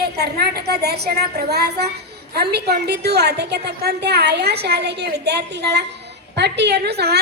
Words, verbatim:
ಕರ್ನಾಟಕ ದರ್ಶನ ಪ್ರವಾಸ ಹಮ್ಮಿಕೊಂಡಿದ್ದು ಅದಕ್ಕೆ ತಕ್ಕಂತೆ ಆಯಾ ಶಾಲೆಗೆ ವಿದ್ಯಾರ್ಥಿಗಳ ಪಟ್ಟಿಯನ್ನು ಸಹ